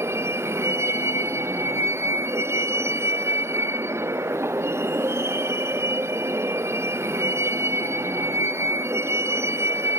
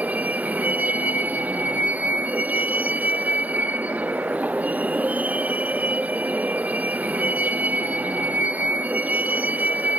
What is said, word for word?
(no speech)